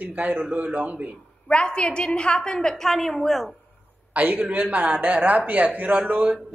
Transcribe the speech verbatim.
Tin kai ro loi long be. Raffia didn't happen, but Panium will. Ai cái luyện mà đã Raffia khi ro loi